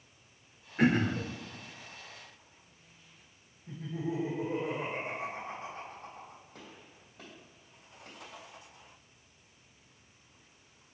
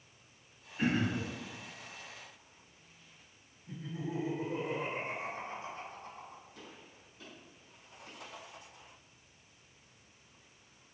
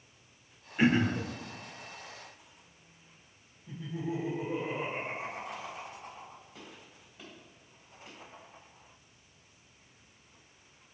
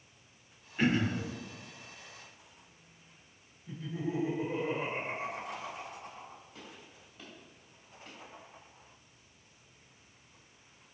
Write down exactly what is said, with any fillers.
(no speech)